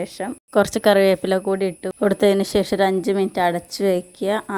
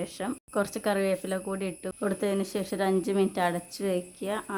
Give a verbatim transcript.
ശേഷം കുറച്ച് കറിവേപ്പില കൂടി ഇട്ട് കൊടുത്തതിന് ശേഷം ഒരു അഞ്ച് മിനിറ്റ് അടച്ച് വയ്ക്കുക.